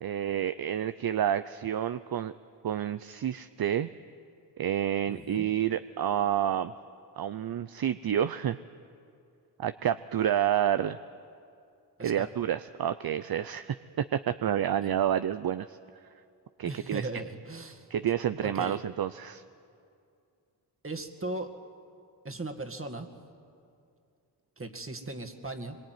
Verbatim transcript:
eh, en el que la acción con- consiste en Ujú. ir a, a un sitio a capturar Pescado. criaturas. Ok, ese es. Me había bañado varias buenas. Ok, ¿qué tienes que, qué tienes entre Ok, manos entonces? esto es una persona que existe en España